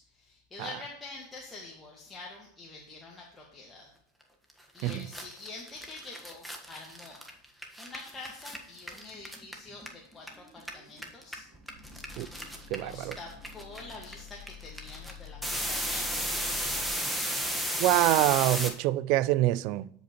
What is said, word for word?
Y de ah. repente se divorciaron y vendieron la propiedad. Y el siguiente que llegó armó una casa y un edificio de cuatro apartamentos. Uy, qué bárbaro. Tapó la vista que teníamos de la montaña. Wow, me choca que hacen eso.